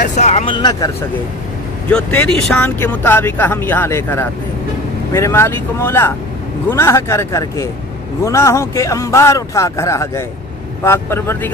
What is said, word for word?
ऐसा अमल न कर सके जो तेरी शान के मुताबिक हम यहाँ लेकर आते हैं। मेरे मालिक मौला, गुनाह कर करके गुनाहों के अंबार उठा कर आ गए। पाक परवरदिगार